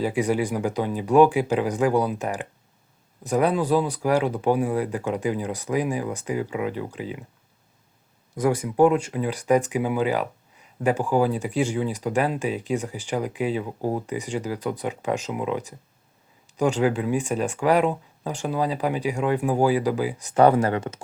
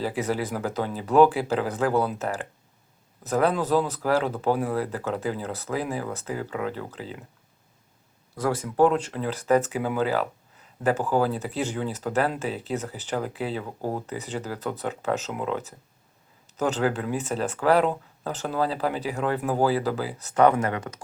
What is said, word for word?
як і залізнобетонні блоки, перевезли волонтери. Зелену зону скверу доповнили декоративні рослини, властиві природі України. Зовсім поруч університетський меморіал, де поховані такі ж юні студенти, які захищали Київ у тисяча дев'ятсот сорок першому році. Тож вибір місця для скверу на вшанування пам'яті героїв нової доби став не випадковим.